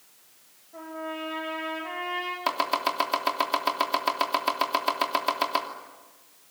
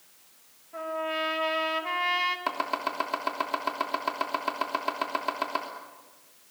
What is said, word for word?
(no speech)